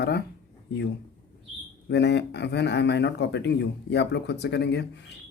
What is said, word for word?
हमारा u, when I when I am I not cooperating u, ये आप लोग खुद से करेंगे।